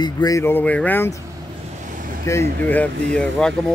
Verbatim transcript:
grade all the way around. Okay, you do have the uh, Rockamole